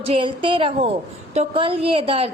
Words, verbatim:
झेलते रहो तो कल ये दर्द